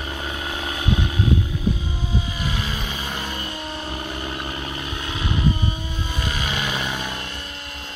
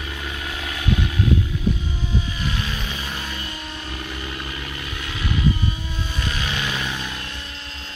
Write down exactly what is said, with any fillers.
(no speech)